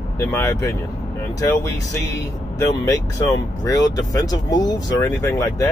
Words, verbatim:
in my opinion. Until we see them make some real defensive moves or anything like that.